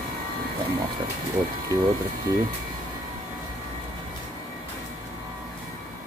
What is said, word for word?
Até mostra aqui, outro aqui, outro aqui.